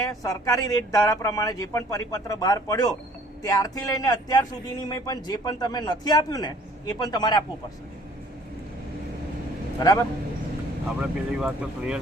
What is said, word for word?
સરકારી રેટ ધારા પ્રમાણે જે પણ પરિપત્ર બહાર પડ્યો ત્યારથી લઈને અત્યાર સુધીની મેં પણ જે પણ તમે નથી આપ્યું ને એ પણ તમારે આપવું પડશે. બરાબર, આપણે પેલી વાત તો ક્લિયર